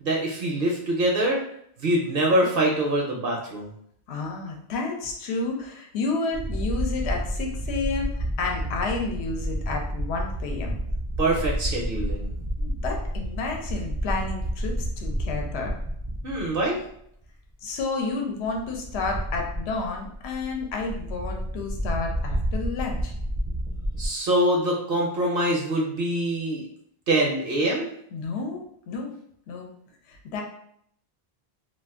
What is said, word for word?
that if we lived together, we'd never fight over the bathroom. Ah, that's true. You will use it at six a m and I'll use it at one p m. Perfect scheduling. But imagine planning trips together. Hmm, why? So you'd want to start at dawn and I'd want to start after lunch. So the compromise would be ten a m? No, no, no. That